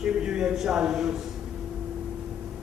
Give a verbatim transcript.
Give you a challenge.